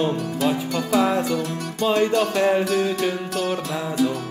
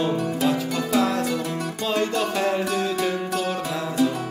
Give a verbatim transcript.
Vagy ha fázom, majd a felhőkön tornázom.